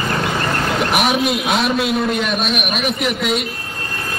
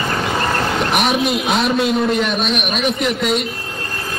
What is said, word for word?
army ஆர்மியினுடைய ரகசியத்தை